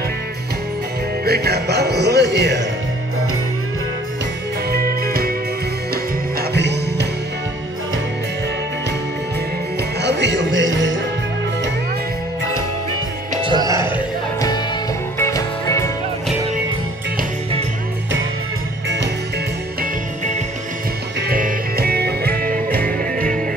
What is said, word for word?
Bring that bottle over here. I'll be, I'll be your baby tonight.